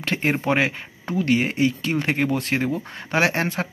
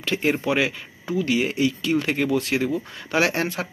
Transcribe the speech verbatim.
এরপরে টু দিয়ে এই কিল থেকে বসিয়ে দেবো, তাহলে অ্যান্সার